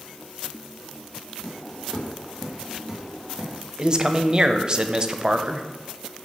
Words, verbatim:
"It is coming nearer," said Mister Parker.